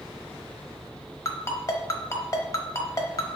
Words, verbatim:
(no speech)